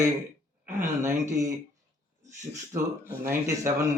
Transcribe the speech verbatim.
ninety sixth ninety seven